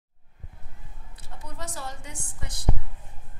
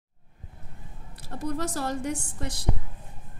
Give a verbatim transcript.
Apurva, solve this question.